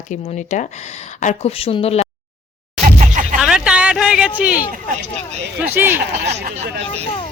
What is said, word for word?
কাকিমণিটা আর খুব সুন্দর লাগে। আমরা টায়ার্ড হয়ে গেছি খুশি।